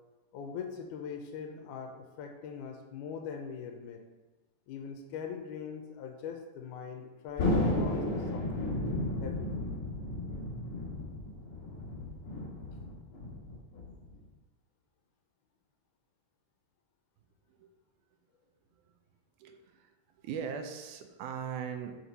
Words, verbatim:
or which situations are affecting us more than we admit. Even scary dreams are just the mind trying to process something heavy. Yes, and